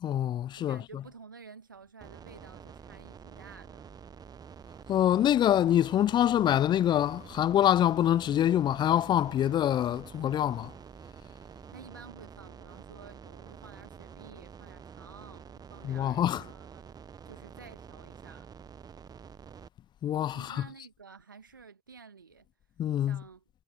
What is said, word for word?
哦，是的，是的。感觉不同的人调出来的味道就差异挺大的。哦，那个你从超市买的那个韩国辣酱不能直接用吗？还要放别的佐料吗？它一般会放，比方说放点雪碧，放点糖，放点什哇么，就是再调一下。哇，一般那个还是店里，嗯，像